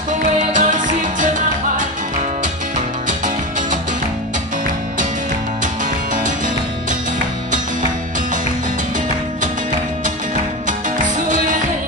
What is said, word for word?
when I see tonight.